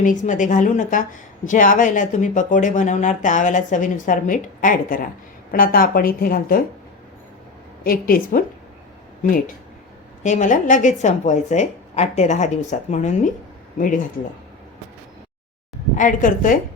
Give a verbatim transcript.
मिक्समध्ये घालू नका. ज्या वेळेला तुम्ही पकोडे बनवणार त्यावेळेला चवीनुसार मीठ ॲड करा. पण आता आपण इथे घालतोय एक टीस्पून मीठ. हे मला लगेच संपवायचं आहे आठ ते दहा दिवसात, म्हणून मी मीठ घातलं. ॲड करतोय